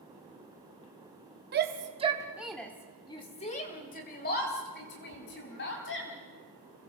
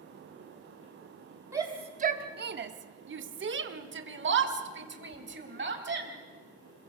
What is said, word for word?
Mister Penis, you seem to be lost between two mountains.